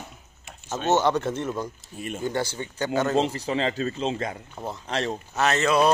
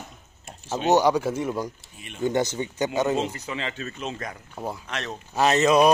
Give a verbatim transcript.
Aku apa ganti lho, Bang. Honda Civic Type R. Wong pistone dhewe longgar. Apa? Ayo. Ayo.